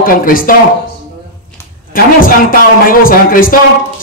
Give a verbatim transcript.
kang Kristo. Kamus ang tao may usa kang Kristo?